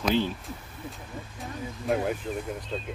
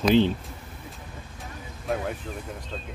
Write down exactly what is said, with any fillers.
clean. My wife's really gonna start getting